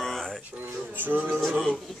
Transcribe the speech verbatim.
Right. True. True.